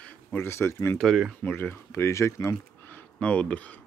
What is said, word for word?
Можете ставить комментарии, можете приезжать к нам на отдых.